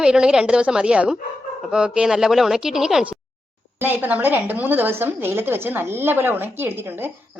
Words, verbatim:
വെയിലുണ്ടെങ്കിൽ രണ്ട് ദിവസം മതിയാകും. അപ്പോൾ ഓക്കെ, നല്ലപോലെ ഉണക്കിയിട്ട് ഇനി കാണിച്ചു. അല്ല, ഇപ്പം നമ്മൾ രണ്ട് മൂന്ന് ദിവസം വെയിലത്ത് വെച്ച് നല്ലപോലെ ഉണക്കി എടുത്തിട്ടുണ്ട്.